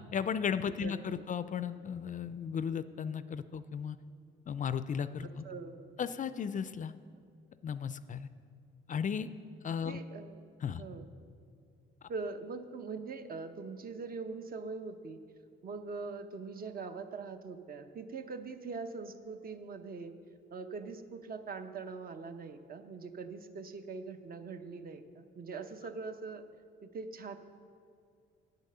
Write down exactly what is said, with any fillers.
हे आपण गणपतीला करतो, आपण अ, गुरुदत्तांना करतो किंवा अ, मारुतीला करतो. अच्छा. तसा जिझसला नमस्कार आणि अ, म्हणजे अ, हां. हं. अ, अ, मग तू म्हणजे अ, तुमची जर एवढी सवय होती, मग अ, तुम्ही ज्या गावात राहत होत्या, तिथे कधीच ह्या संस्कृतींमध्ये अ, कधीच कुठला ताणतणाव आला नाही का? म्हणजे कधीच तशी काही घटना घडली नाही का? म्हणजे असं सगळं असं तिथे छान